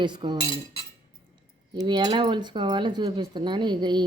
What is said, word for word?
వేసుకోవాలి. ఇవి ఎలా ఒలుచుకోవాలో చూపిస్తున్నాను. ఇక ఈ